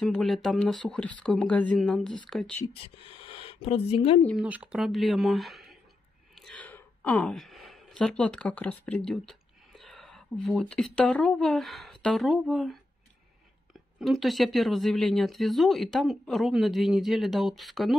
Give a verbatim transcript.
Тем более там на Сухаревской магазин надо заскочить. Правда, с деньгами немножко проблема. А, зарплата как раз придет. Вот. И второго, второго... Ну, то есть я первое заявление отвезу, и там ровно две недели до отпуска.